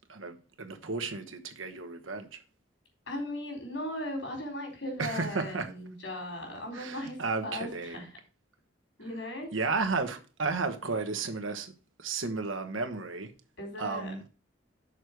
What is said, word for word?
and a, an opportunity to get your revenge. I mean, no, but I don't like revenge. uh, I'm a nice I'm person. kidding. You know? Yeah, I have I have quite a similar s- similar memory. Is it? Um,